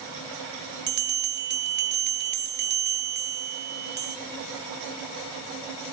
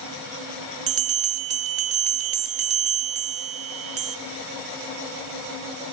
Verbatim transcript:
(no speech)